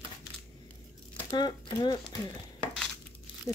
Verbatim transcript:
This